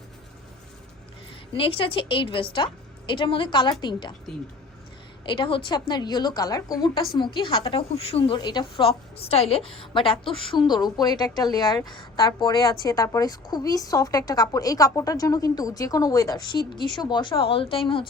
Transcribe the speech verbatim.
Next আছে এই ড্রেসটা, এটার মধ্যে কালার তিনটা তিনটা এটা হচ্ছে আপনার ইয়েলো কালার, কোমরটা স্মোকি, হাতাটাও খুব সুন্দর, এটা ফ্রক স্টাইলে বাট এত সুন্দর, উপরে এটা একটা লেয়ার, তারপরে আছে, তারপরে খুবই সফট একটা কাপড়। এই কাপড়টার জন্য কিন্তু যে কোনো ওয়েদার, শীত গ্রীষ্ম বর্ষা অল টাইমে হচ্ছে